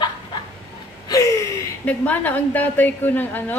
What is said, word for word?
Nagmana ang tatay ko ng ano,